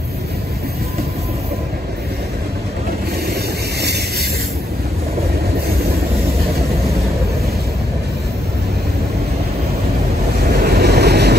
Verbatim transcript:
(no speech)